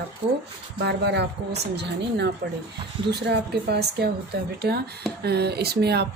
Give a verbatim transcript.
आपको बार बार आपको वो समझाने ना पड़े। दूसरा आपके पास क्या होता है बेटा, इसमें आप